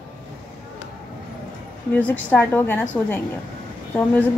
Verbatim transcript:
Music start हो गया ना, सो जाएंगे। तो म्यूज़िक